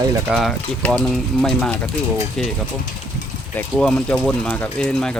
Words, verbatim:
แล้วก็อีกก้อนนึงไม่มาก็ถือว่าโอเคครับผมแต่กลัวมันจะวนมากับเอ็นไหมครับ